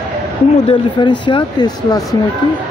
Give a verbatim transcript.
Um modelo diferenciado, esse lacinho aqui.